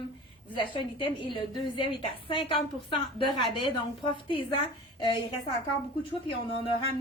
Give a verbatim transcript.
vous achetez un item et le deuxième est à cinquante pour cent de rabais. Donc, profitez-en. Euh, il reste encore beaucoup de choix, puis on en aura